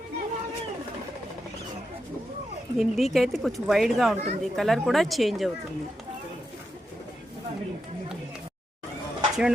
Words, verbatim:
దీని బీక్ అయితే కొంచెం వైడ్గా ఉంటుంది, కలర్ కూడా చేంజ్ అవుతుంది.